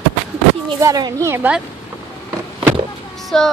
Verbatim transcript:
see me better in here, but so